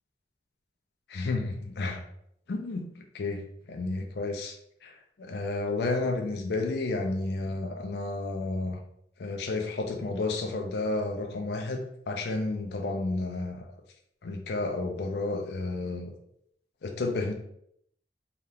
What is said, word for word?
اوكي، يعني كويس. أه والله انا بالنسبه لي يعني آه، انا آه، شايف حاطط موضوع السفر ده رقم واحد، عشان طبعا آه، في امريكا او بره الطب